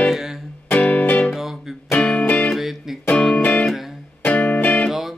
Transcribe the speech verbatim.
Lahko bi bil odvetnik kontre, lahko